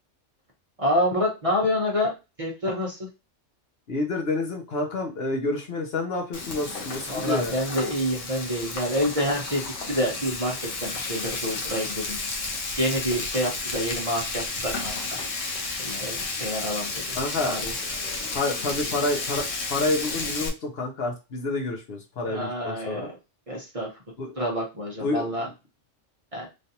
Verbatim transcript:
Aa Murat ne yapıyorsun aga? Keyifler nasıl? İyidir Deniz'im kankam, e, görüşmeli. Sen ne yapıyorsun? Nasıl, nasıl gidiyor Valla ya? ben de iyiyim ben de iyiyim. Yani evde her şey bitti de bir marketten bir şeyler doldurayım dedim. Yeni bir şey yaptı da yeni maaş yaptı da kanka. Böyle bir şeyler alalım dedim. Kanka, Bari. pa- tabii parayı, para, parayı buldun bizi unuttun kanka. Artık bizde de görüşmüyoruz parayı bulduktan Aa sonra. ya. Estağfurullah. Bu, kusura bakma hocam. bu, Valla yani